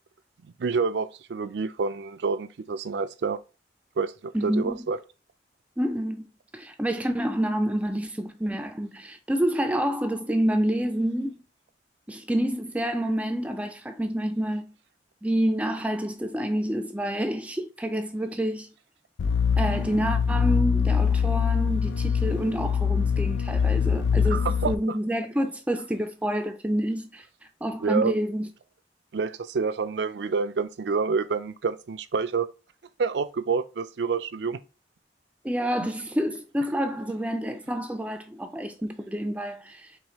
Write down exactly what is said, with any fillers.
Bücher über Psychologie von Jordan Peterson heißt der. Ich weiß nicht, ob der mhm. dir was sagt. Mhm. Aber ich kann mir auch Namen immer nicht so gut merken. Das ist halt auch so das Ding beim Lesen. Ich genieße es sehr im Moment, aber ich frage mich manchmal, wie nachhaltig das eigentlich ist, weil ich vergesse wirklich äh, die Namen der Autoren, die Titel und auch worum es ging teilweise. Also es ist so eine sehr kurzfristige Freude, finde ich, oft beim ja. Lesen. Vielleicht hast du ja schon irgendwie deinen ganzen, deinen ganzen Speicher aufgebaut für das Jurastudium. Ja, das, ist, das war so während der Examensvorbereitung auch echt ein Problem, weil